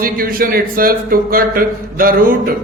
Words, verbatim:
prosecution itself to cut the route